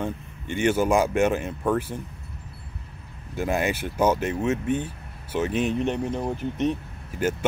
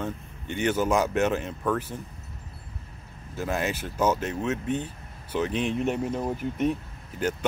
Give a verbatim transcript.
It is a lot better in person than I actually thought they would be. So again, you let me know what you think. Hit that